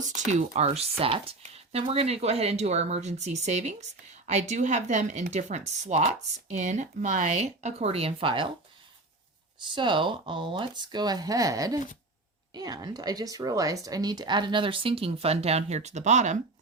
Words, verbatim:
to our set. Then we're going to go ahead and do our emergency savings. I do have them in different slots in my accordion file. So let's go ahead, and I just realized I need to add another sinking fund down here to the bottom.